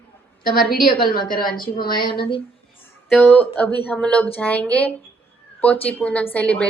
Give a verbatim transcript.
तुम्हारे video call में करवानी शुभम आया नहीं। तो अभी हम लोग जाएंगे पोची पूनम सेलिब्रेट